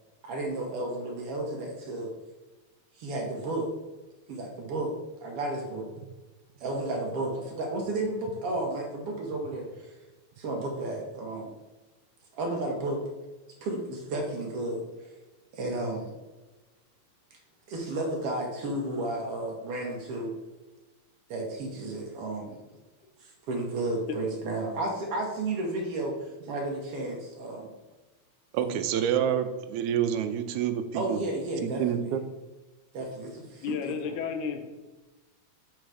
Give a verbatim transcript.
I didn't know Elvis really held to that till he had the book. He got the book. I got his book. Elvis got a book. I forgot what's the name of the book? Oh man, the book is over there. It's my book bag. Um, Elvis got a book. It's pretty. It's definitely good. And um, it's another guy too who I uh, ran into that teaches it. Um, pretty good. Breaks it down. I'll see, I'll send you the video when I get a chance. Um, okay, so there are videos on YouTube of people. Oh yeah, yeah, definitely. Definitely. Yeah, there's a guy named